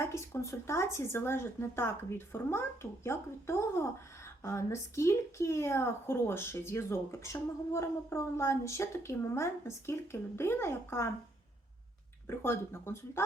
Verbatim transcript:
Якість консультацій залежить не так від формату, як від того, наскільки хороший зв'язок. Якщо ми говоримо про онлайн, ще такий момент, наскільки людина, яка приходить на консультацію,